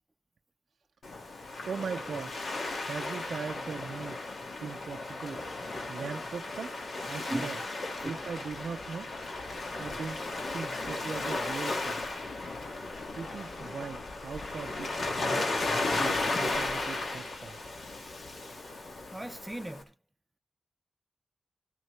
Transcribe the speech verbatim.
Oh my god, have you tried the new Impossible lamb kofta? I swear, if I did not know, I didn't think it was a real thing. It is wild how far this this automated has come. I've seen it.